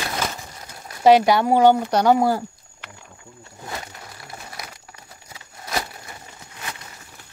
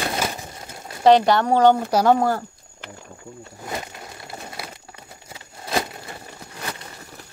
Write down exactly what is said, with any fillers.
tay đá mua lo một tờ nó mưa